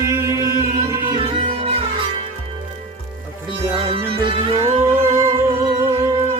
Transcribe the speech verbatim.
Ako'y ganyan na Diyos.